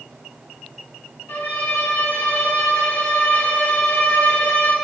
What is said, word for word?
(no speech)